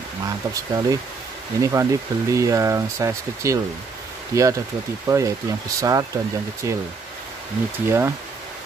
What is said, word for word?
Mantap sekali. Ini Fandi beli yang size kecil. Dia ada dua tipe, yaitu yang besar dan yang kecil. Ini dia.